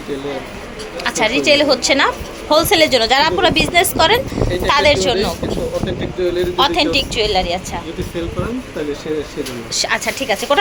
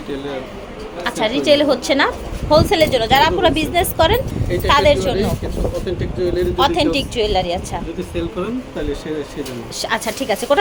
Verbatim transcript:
আচ্ছা রিটেল হচ্ছে না, হোলসেলের জন্য যারা পুরো বিজনেস করেন তাদের জন্য অথেন্টিক জুয়েলারি অথেন্টিক জুয়েলারি আচ্ছা যদি সেল করেন তাহলে সেজন্য আচ্ছা ঠিক আছে।